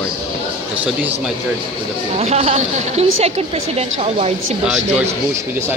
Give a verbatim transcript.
So this is my third to the Philippines. Yung second presidential award, si Bush uh, George Bush, because I